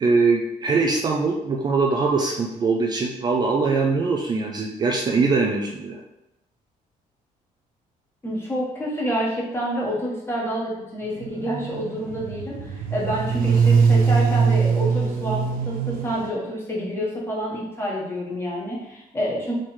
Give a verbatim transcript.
Eee, hele İstanbul bu konuda daha da sıkıntılı olduğu için valla Allah yardımcınız olsun yani. Siz gerçekten iyi dayanıyorsunuz yani. Imm, çok kötü gerçekten ve otobüsler daha da kötü. Neyse ki gerçi o durumda değilim. Eee, ben çünkü işlerimi seçerken de otobüs vasıtası sadece otobüsle gidiliyorsa falan iptal ediyorum yani. Eee, çün